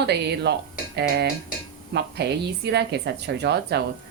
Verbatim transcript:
我哋落誒麥皮嘅意思咧，其實除咗就